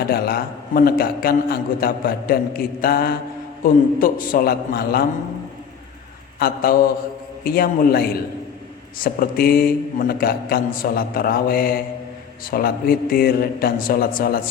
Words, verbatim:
adalah menegakkan anggota badan kita untuk sholat malam atau qiyamul lail, seperti menegakkan sholat taraweh, sholat witir, dan sholat-sholat